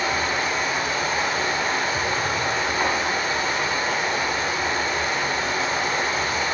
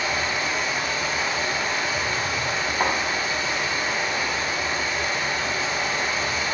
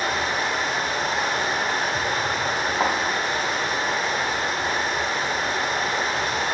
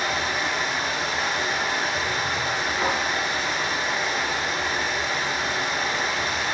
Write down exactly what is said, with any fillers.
(no speech)